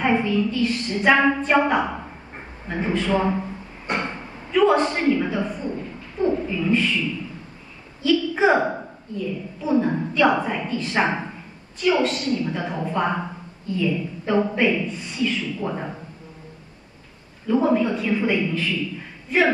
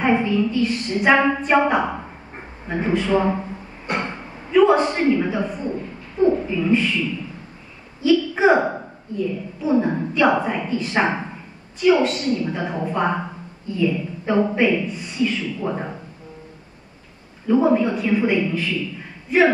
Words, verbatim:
太福音第十章教导门徒说，若是你们的父不允许，一个也不能掉在地上，就是你们的头发也都被细数过的。如果没有天父的允许，任